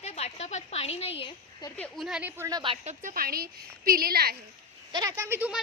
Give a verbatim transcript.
त्या बाथटबात पाणी नाही आहे तर ते उन्हाने पूर्ण बाथटबचं पाणी पिलेलं आहे. तर आता मी तुम्हाला